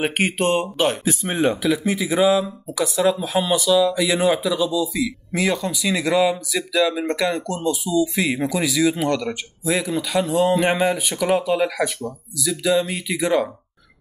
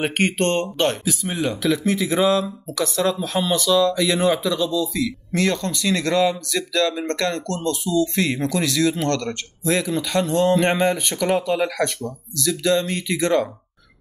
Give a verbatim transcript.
كيتو دايت. بسم الله. ثلاثمئة جرام مكسرات محمصة أي نوع بترغبوا فيه، مئة وخمسين جرام زبدة من مكان يكون موصوف فيه ما يكونش زيوت مهدرجة، وهيك بنطحنهم. نعمل الشوكولاتة للحشوة، زبدة مئة جرام،